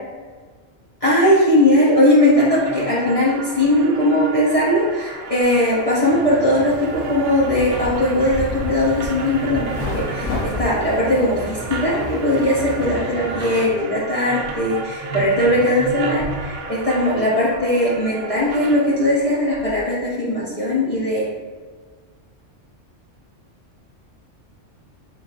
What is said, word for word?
Ay, genial. Oye, me encanta porque al final, sin como pensarlo, eh, pasamos por todos los tipos como de autoayuda y de autocuidado que son muy importantes, porque está la parte como física, que podría ser cuidarte la piel, hidratarte, ponerte bloqueador solar. Está como la parte mental, que es lo que tú decías de las palabras de afirmación y de